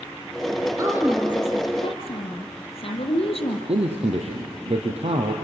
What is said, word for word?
Oh, does a clock sound sound unusual? Indeed, the guitar